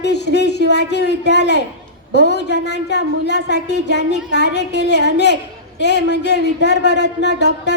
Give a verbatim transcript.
श्री शिवाजी विद्यालय बहुजनांच्या मुलासाठी ज्यांनी कार्य केले अनेक ते म्हणजे विदर्भ रत्न डॉक्टर